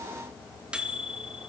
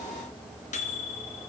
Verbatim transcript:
(no speech)